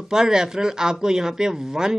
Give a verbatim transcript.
पर रेफरल आपको यहाँ पे वन